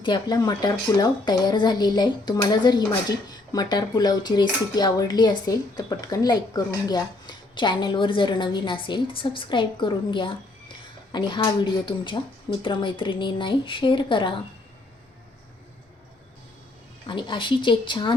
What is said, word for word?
इथे आपला मटार पुलाव तयार झालेला आहे। तुम्हाला जर ही माझी मटार पुलावची रेसिपी आवडली असेल तर पटकन लाईक करून घ्या। चॅनलवर जर नवीन असेल तर सबस्क्राईब करून घ्या आणि हा व्हिडिओ तुमच्या मित्रमैत्रिणींनाही शेअर करा। आणि अशीच एक छान